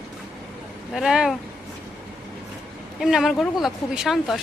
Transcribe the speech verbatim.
দাঁড়াও। এমনি আমার গরুগুলো খুবই শান্ত।